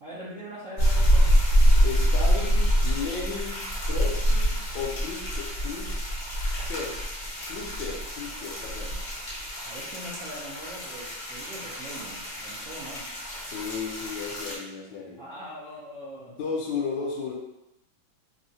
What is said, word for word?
A ver, repíteme una saber. Estado leve, triste o triste, triste, triste, triste, perdón. A ver si no sabe la memoria, pero te digo que es leve, no puedo más. Sí, sí, es leve, es leve. Ah, dos uno, dos uno.